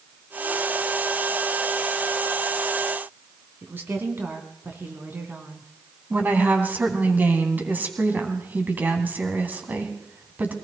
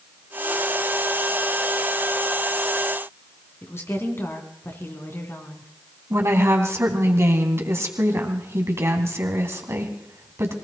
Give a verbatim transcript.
It was getting dark, but he loitered on. What I have certainly gained is freedom, he began seriously. But